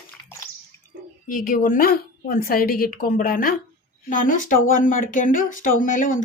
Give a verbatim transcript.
ಈಗ ಇವನ್ನ ಒಂದು ಸೈಡಿಗೆ ಇಟ್ಕೊಂಡ್ಬಿಡೋಣ. ನಾನು ಸ್ಟವ್ ಆನ್ ಮಾಡ್ಕೊಂಡು ಸ್ಟವ್ ಮೇಲೆ ಒಂದು